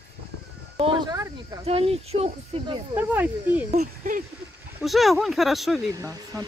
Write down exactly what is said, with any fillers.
Пожарника? Да ничего себе. Давай, стень. Уже огонь хорошо видно.